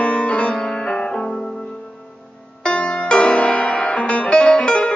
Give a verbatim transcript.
(no speech)